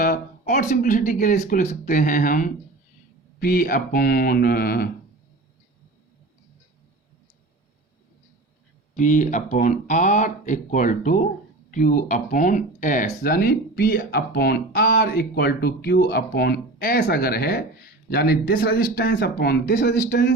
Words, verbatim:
और सिंप्लिसिटी के लिए इसको लिख सकते हैं हम P upon P upon R equal to Q upon S, यानी P upon R equal to Q upon S अगर है, यानी this resistance upon this resistance